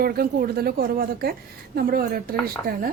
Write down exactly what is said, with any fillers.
ഒഴുക്കം കൂടുതൽ കുറവ് അതൊക്കെ നമ്മുടെ ഓരോരുത്തരുടെ ഇഷ്ടമാണ്.